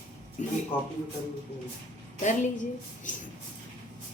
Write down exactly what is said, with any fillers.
Copy कर लीजिए।